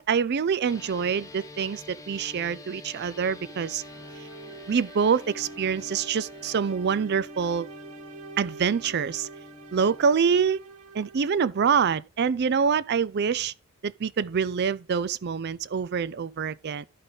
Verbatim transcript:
I really enjoyed the things that we shared to each other because we both experiences just some wonderful adventures locally and even abroad. And you know what? I wish that we could relive those moments over and over again.